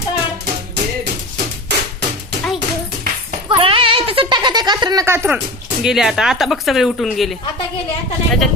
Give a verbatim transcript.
सुट्टा का त्या कात्रण कात्रून गेले. आता आता बघ सगळे उठून गेले. आता गेले. आता त्याच्यात